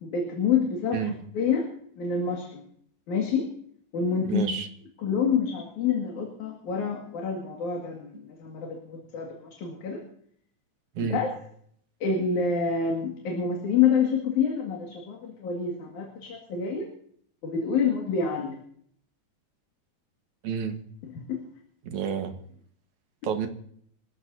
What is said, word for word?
بتموت بسبب إمم. حساسية من المشروم، ماشي، والمنتجين ماشي. كلّهم مش عارفين إن القطة ورا ورا الموضوع ده، إن الناس عمّالة بتموت بسبب المشروم وكده، إمم. بس ال الممثلين بدأوا يشكّوا فيها لمّا شافوها في الكواليس عمّالة بتشرب سجاير وبتقول الموت بيعلّم. إمم. آه. طب